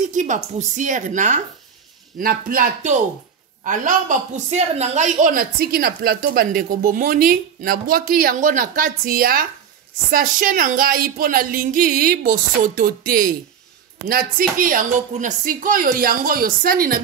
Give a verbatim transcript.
Tiki ba poussière na na plateau. Alors ba poussière na ngai o na tiki na plateau bandeko bomoni na bwaki yango na kati ya sachet na ngai pona lingi bosoto te. Na tiki yango kuna sikoyo yango yo sani na